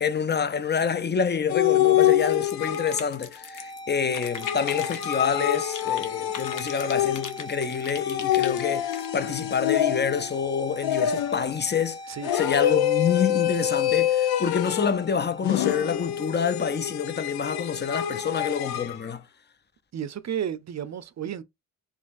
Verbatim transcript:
en una, en una de las islas y recogiendo, me parece ya algo súper interesante. Eh, también los festivales eh, de música me parecen increíbles y, y creo que participar de diversos, en diversos países sí. sería algo muy interesante, porque no solamente vas a conocer la cultura del país, sino que también vas a conocer a las personas que lo componen, ¿verdad? Y eso que, digamos, hoy en,